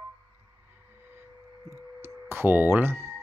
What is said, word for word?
call